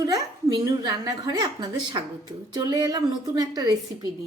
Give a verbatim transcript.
বন্ধুরা, মিনুর রান্নাঘরে আপনাদের স্বাগত। চলে এলাম নতুন একটা রেসিপি নিয়ে।